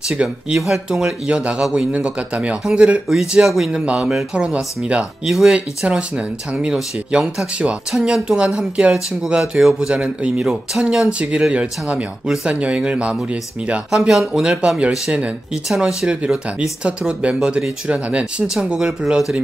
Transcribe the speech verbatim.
지금 이 활동을 이어나가고 있는 것 같다며 형들을 의지하고 있는 마음을 털어놓았습니다. 이후에 이찬원 씨는 장민호 씨, 영탁 씨와 천년 동안 함께할 친구가 되어보자는 의미로 천년지기를 열창하며 울산 여행을 마무리했습니다. 한편 오늘 밤 열 시에는 이찬원 씨를 비롯한 미스터트롯 멤버들이 출연하는 신청곡을 불러드립니다.